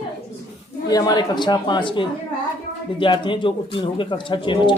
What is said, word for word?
ये हमारे कक्षा पाँच के विद्यार्थी हैं जो उत्तीर्ण होकर कक्षा छः में